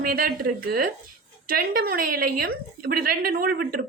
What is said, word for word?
Method இருக்கு. ரெண்டு முனையிலையும் இப்படி ரெண்டு நூல் விட்டுருப்போம்.